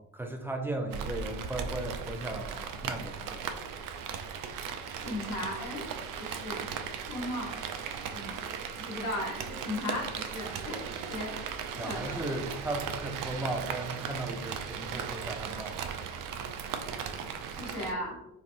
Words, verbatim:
可是他见了一个人乖乖的活下来，那个警察，哎，不是，冲浪，不知道哎，警察不是，对，可能是他脱帽，但看到一个人就脱下他帽。是谁啊？